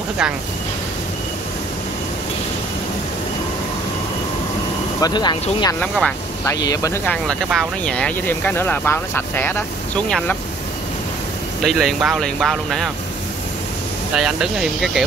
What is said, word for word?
thức ăn. Bên thức ăn xuống nhanh lắm các bạn. Tại vì bên thức ăn là cái bao nó nhẹ, với thêm cái nữa là bao nó sạch sẽ đó, xuống nhanh lắm. Đi liền bao liền bao luôn nè không. Đây anh đứng thêm cái kiểu